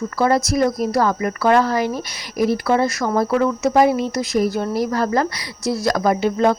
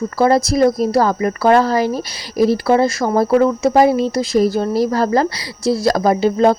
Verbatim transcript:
Shoot করা ছিল কিন্তু আপলোড করা হয়নি, এডিট করার সময় করে উঠতে পারিনি। তো সেই জন্যেই ভাবলাম যে বার্থডে ব্লগ